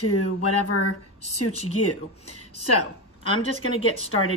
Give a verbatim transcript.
to whatever suits you. So I'm just gonna get started